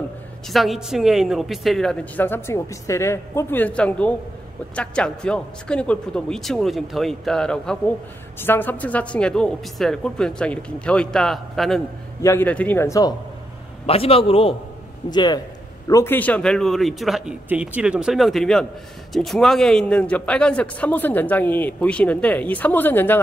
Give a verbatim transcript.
지상 이 층에 있는 오피스텔이라든지 지상 삼 층의 오피스텔에 골프 연습장도 뭐 작지 않고요. 스크린 골프도 뭐 이 층으로 지금 되어 있다라고 하고 지상 삼 층, 사 층에도 오피스텔 골프 연습장이 이렇게 되어 있다라는 이야기를 드리면서 마지막으로 이제 로케이션 밸브를 입주를, 입지를 좀 설명드리면 지금 중앙에 있는 저 빨간색 삼 호선 연장이 보이시는데 이 삼 호선 연장